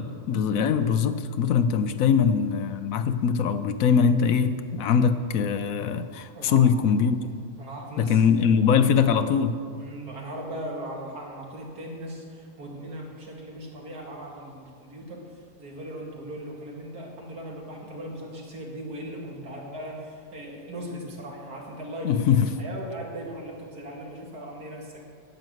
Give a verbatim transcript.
بز- يعني بالظبط الكمبيوتر انت مش دايما معاك الكمبيوتر، او مش دايما انت ايه عندك آه، وصول للكمبيوتر. انا اعرف لكن ناس. الموبايل في ايدك على طول. مم، انا اعرف بقى على الح- على النقيض التاني ناس مدمنه بشكل مش طبيعي العاب على الكمبيوتر زي فالورانت ولول وكلام من ده. الحمد لله انا بحمد ربنا ما دخلتش السكك دي، والا كنت هبقى لوسلس بصراحه. يعني عارف انت اللايف ما فيش حياه، وقاعد دايما على اللابتوب زي العيال اللي بشوفها قاعدين على السكه.